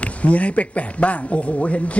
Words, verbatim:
มีอะไรแปลกๆบ้างโอ้โหเห็น